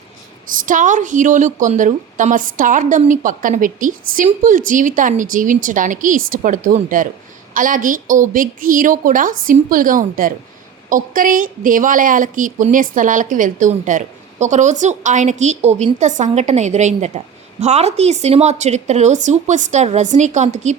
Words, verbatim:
Star హీరోలు కొందరు తమ స్టార్డమ్ని పక్కన పెట్టి సింపుల్ జీవితాన్ని జీవించడానికి ఇష్టపడుతూ ఉంటారు. అలాగే ఓ బిగ్ హీరో కూడా సింపుల్గా ఉంటారు. ఒక్కరే దేవాలయాలకి పుణ్యస్థలాలకి వెళ్తూ ఉంటారు. ఒకరోజు ఆయనకి ఓ వింత సంఘటన ఎదురైందట. భారతీయ సినిమా చరిత్రలో సూపర్ స్టార్ రజనీకాంత్కి